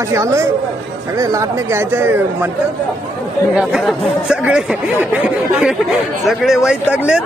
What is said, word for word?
आलोय सगळे लाटणे घ्यायचे म्हणतात सगळे सगळे वैतागलेत